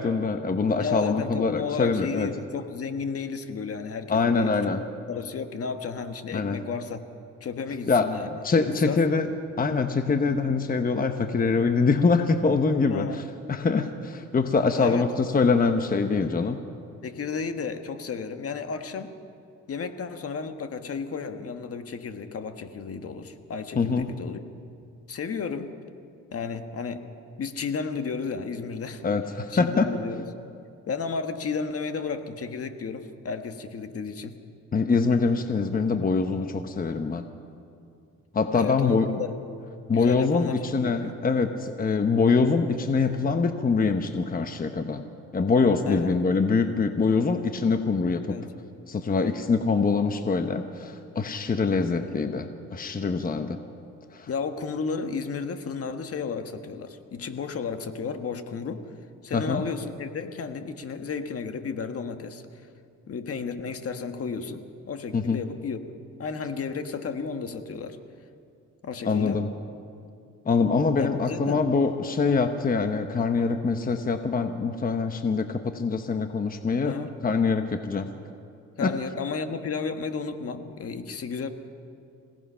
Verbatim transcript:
Bunu da Ya zaten aşağılamak tabii olarak o söylemiyorum. şey Evet. çok zengin değiliz ki böyle yani herkesin Aynen böyle çok aynen. parası yok ki ne yapacaksın hani şimdi ekmek Aynen. varsa çöpe mi gitsin Ya yani çe bulursan. çekirde aynen çekirdeğe de hani şey diyorlar ya fakir eroini diyorlar ya onun gibi. Ha, Yoksa aşağılamak için evet. söylenen bir şey değil canım. Çekirdeği de çok severim. Yani akşam yemekten sonra ben mutlaka çayı koyarım. Yanına da bir çekirdek, kabak çekirdeği de olur. Ay Hı hı. çekirdeği de oluyor. Seviyorum. Yani hani biz Çiğdemli diyoruz ya İzmir'de. Evet. Çiğdemli diyoruz. Ben ama artık Çiğdem demeyi de bıraktım. Çekirdek diyorum. Herkes çekirdek dediği için. İzmir demişken İzmir'in de boyozunu çok severim ben. Hatta Evet ben boy, onları da güzel boyozun yapanlar çok içine, oluyor. evet, e, boyozun içine yapılan bir kumru yemiştim Karşıyaka'da. Ya boyoz Ha, bildiğin böyle büyük büyük boyozun içinde kumru yapıp evet. satıyorlar. İkisini kombolamış böyle. Aşırı lezzetliydi. Aşırı güzeldi. Ya o kumruları İzmir'de fırınlarda şey olarak satıyorlar. İçi boş olarak satıyorlar. Boş kumru. Sen onu Aha. alıyorsun evde kendin içine zevkine göre biber, domates, e, peynir ne istersen koyuyorsun. O Hı hı. şekilde yapıp yiyorsun. Aynı hani gevrek satar gibi onu da satıyorlar. O şekilde. Anladım. Anladım ama benim Yani aklıma zaten bu şey yattı yani karnıyarık meselesi yattı. Ben muhtemelen şimdi kapatınca seninle konuşmayı aha, karnıyarık yapacağım. karnıyarık ama yanına pilav yapmayı da unutma. E, ikisi güzel